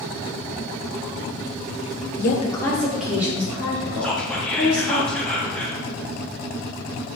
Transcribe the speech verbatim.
Yet the classification is practical.